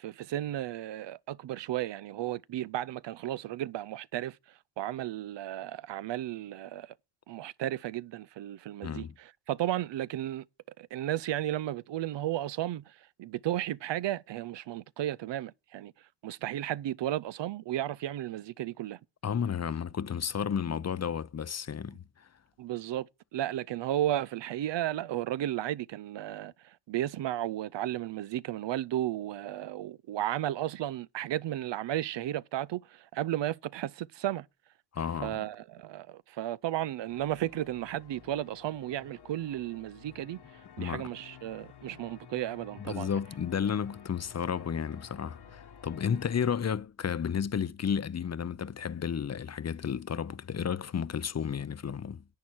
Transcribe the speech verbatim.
في في سن آه، اكبر شويه، يعني هو كبير بعد ما كان خلاص الراجل بقى محترف وعمل آه، اعمال آه، محترفه جدا في ال- في المزيكا. امم. فطبعا لكن الناس يعني لما بتقول ان هو اصم بتوحي بحاجه هي مش منطقيه تماما يعني. مستحيل حد يتولد اصم ويعرف يعمل المزيكا دي كلها. اه، ما انا ما انا كنت مستغرب من الموضوع دوت بس يعني. بالظبط. لا لكن هو في الحقيقة لا، هو الراجل العادي كان آه، بيسمع واتعلم المزيكا من والده و- وعمل أصلا حاجات من الأعمال الشهيرة بتاعته قبل ما يفقد حاسة السمع. ف... اه. فطبعا إنما فكرة إن حد يتولد أصم ويعمل كل المزيكا دي، دي حاجة ما مش آه، مش منطقية أبدا طبعا يعني. بالظبط، ده اللي انا كنت مستغربه يعني بصراحة. طب انت ايه رأيك بالنسبة للجيل القديم، ما دام انت بتحب ال- الحاجات الطرب وكده، ايه رأيك في ام كلثوم يعني في العموم؟